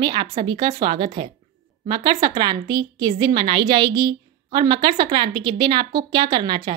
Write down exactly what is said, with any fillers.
में आप सभी का स्वागत है। मकर संक्रांति किस दिन मनाई जाएगी और मकर संक्रांति के दिन आपको क्या करना चाहिए,